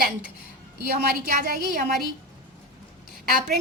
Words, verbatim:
Tenth. ये हमारी क्या आ जाएगी, ये हमारी अप्रैंटिस